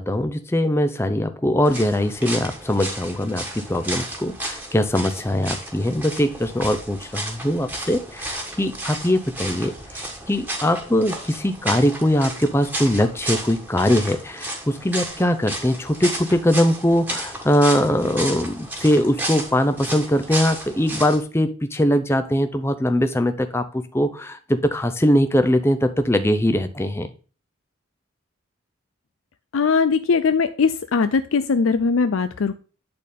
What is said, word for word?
बताता हूँ जिससे मैं सारी आपको और गहराई से मैं आप समझ जाऊँगा मैं आपकी प्रॉब्लम्स को, क्या समस्याएँ आपकी हैं। बस एक प्रश्न और पूछ रहा हूँ आपसे कि आप ये बताइए कि आप किसी कार्य को या आपके पास कोई लक्ष्य है, कोई कार्य है, उसके लिए आप क्या करते हैं? छोटे-छोटे कदम को अ, से उसको पाना पसंद करते हैं या एक बार उसके पीछे लग जाते हैं तो बहुत लंबे समय तक आप उसको जब तक हासिल नहीं कर लेते हैं तब तक लगे ही रहते हैं? अ, देखिए, अगर मैं इस आदत के संदर्भ में बात करूँ